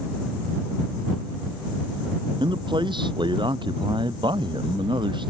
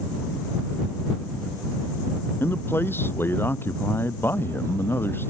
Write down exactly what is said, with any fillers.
in the place later occupied by him another